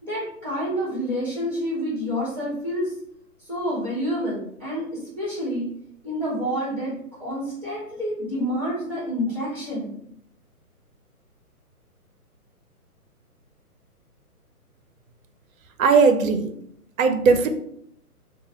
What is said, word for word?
That kind of relationship with yourself feels so valuable, and especially in the world that constantly demands the interaction. I agree. I definitely